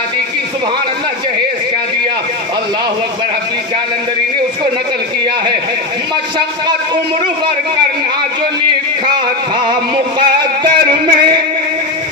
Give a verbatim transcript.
की सुभान अल्लाह जहेज क्या दिया। अल्लाह अकबर। हफीज जालंधरी ने उसको नकल किया है। मशक्कत उम्र भर करना जो लिखा था मुक़द्दर में